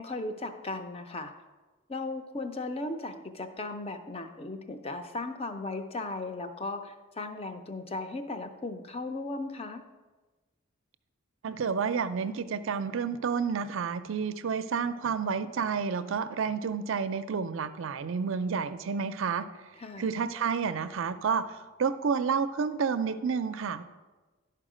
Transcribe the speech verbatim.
ค่อยรู้จักกันนะคะเราควรจะเริ่มจากกิจกรรมแบบไหนถึงจะสร้างความไว้ใจแล้วก็สร้างแรงจูงใจให้แต่ละกลุ่มเข้าร่วมคะถ้าเกิดว่าอยากเน้นกิจกรรมเริ่มต้นนะคะที่ช่วยสร้างความไว้ใจแล้วก็แรงจูงใจในกลุ่มหลากหลายในเมืองใหญ่ใช่ไหมคะค่ะคือถ้าใช่อะนะคะก็รบกวนเล่าเพิ่มเติมนิดนึงค่ะ